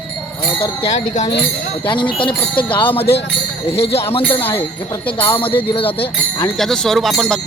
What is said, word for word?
तर त्या ठिकाणी त्यानिमित्ताने प्रत्येक गावामध्ये हे जे आमंत्रण आहे हे प्रत्येक गावामध्ये दिलं जाते आणि त्याचं स्वरूप आपण बघतो.